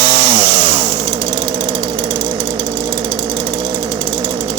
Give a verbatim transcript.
(no speech)